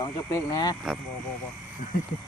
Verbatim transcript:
ลองจะเป๊กนะครับโบโบโบ